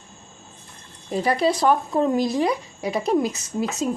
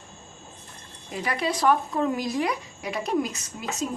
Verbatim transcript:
এটাকে সব করে মিলিয়ে এটাকে মিক্স মিক্সিং